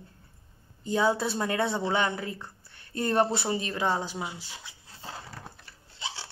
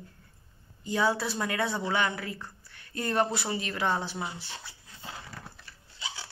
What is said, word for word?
Hi ha altres maneres de volar, Enric. I li va posar un llibre a les mans.